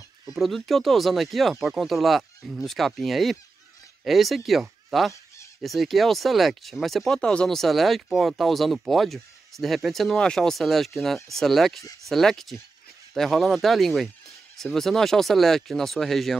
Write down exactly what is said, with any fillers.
O produto que eu tô usando aqui, ó, para controlar os capim aí, é esse aqui, ó, tá? Esse aqui é o Select, mas você pode estar tá usando o Select, pode estar tá usando o Pódio. Se de repente você não achar o Select, na, Select, Select, tá enrolando até a língua aí. Se você não achar o Select na sua região